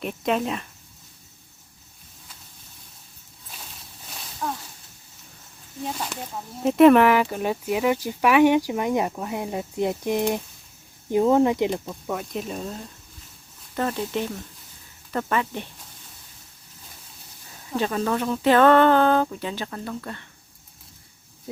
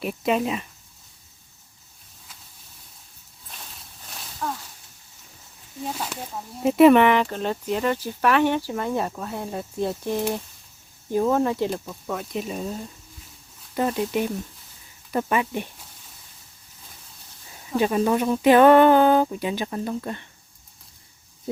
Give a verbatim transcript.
Geçeceğim. Thế thế mà cái lợn chia đâu chỉ phá hết chỉ mấy giờ có hay lợn chia chê yếu nó chỉ là bọc bọ chỉ là to để đêm to bắt đi giờ còn đông trong téo của chân cho con đông cơ